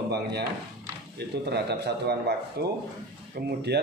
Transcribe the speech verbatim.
gelombangnya itu terhadap satuan waktu, kemudian